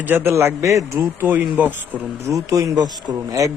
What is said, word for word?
যাদের লাগবে দ্রুত ইনবক্স করুন, দ্রুত ইনবক্স করুন। এক